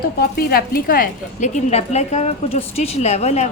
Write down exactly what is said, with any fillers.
तो copy replica है, लेकिन रेप्लिका का जो स्टिच लेवल है